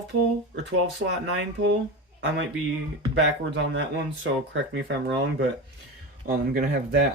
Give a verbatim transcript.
pull or twelve slot nine pull. I might be backwards on that one, so correct me if I'm wrong, but um, I'm going to have that